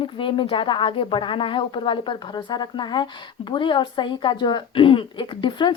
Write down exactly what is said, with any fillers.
वे में ज़्यादा आगे बढ़ाना है, ऊपर वाले पर भरोसा रखना है, बुरे और सही का जो एक डिफरेंस